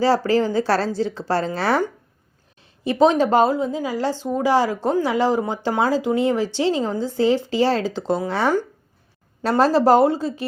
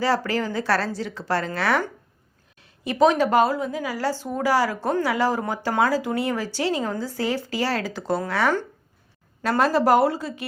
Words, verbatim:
இது அப்படியே வந்து கரைஞ்சிருக்கு பாருங்கள். இப்போது இந்த பவுல் வந்து நல்லா சூடாக இருக்கும். நல்லா ஒரு மொத்தமான துணியை வச்சு நீங்கள் வந்து சேஃப்டியாக எடுத்துக்கோங்க. நம்ம அந்த பவுலுக்கு